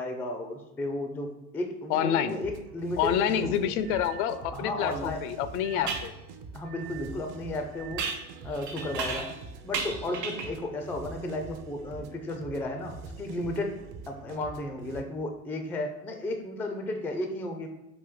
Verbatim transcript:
आएगा उस पे वो जो एक ऑनलाइन एक ऑनलाइन एग्जीबिशन कराऊंगा अपने प्लेटफॉर्म पे, अपने ही ऐप पे। हाँ बिल्कुल बिल्कुल अपने ही ऐप पे वो शो करवाएगा। बट और उसमें एक ऐसा होगा ना कि लाइक जो पिक्चर्स वगैरह है ना उसकी एक लिमिटेड अमाउंट नहीं होगी, लाइक वो एक है ना, एक मतलब लिमिटेड क्या एक ही होगी,